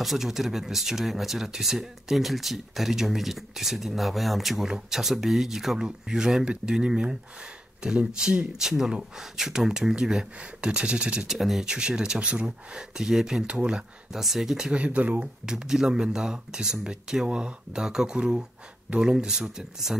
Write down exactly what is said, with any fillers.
찹사 조티르베스 주레 나치라 뒤세 땡킬지 다리 좀이기 뒤세디 나바야 암치고로 찹사 베이기 갑루 유렘베 dü니미용 델린치 침널로 추톰 tum기베 데체체체 아니 추시레 잡수로 디게 펜토라 다 세기티가 힙달로 둡기람멘다 디슴베케와 다카쿠루 돌롱디수